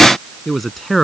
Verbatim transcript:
It was a terrible